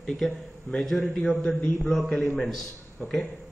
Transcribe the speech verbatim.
ठीक है, majority of the D block elements, okay,